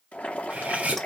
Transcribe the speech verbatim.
(no speech)